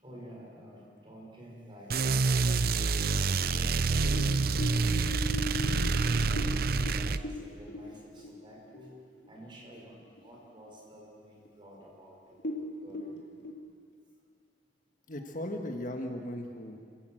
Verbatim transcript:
Oh yeah, um, talking like uh, several nights. So back to initial one. What was the main plot about? Good. It followed a young woman who